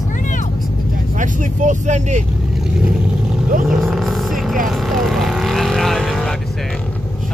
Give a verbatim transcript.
Turn out. Actually, full send it. Those are some sick ass. Oh my. That's what I was just about to say.